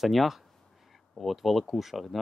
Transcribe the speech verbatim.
санях, от, волокушах, да,